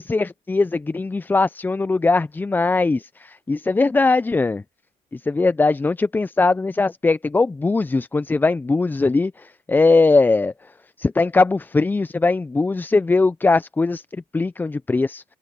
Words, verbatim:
certeza, gringo inflaciona o lugar demais. Isso é verdade, mano. Isso é verdade. Não tinha pensado nesse aspecto. É igual Búzios, quando você vai em Búzios ali, é... você tá em Cabo Frio, você vai em Búzios, você vê o que as coisas triplicam de preço.